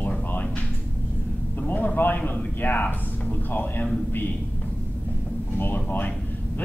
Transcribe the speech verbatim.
molar volume. The molar volume of the gas we'll call M V, molar volume.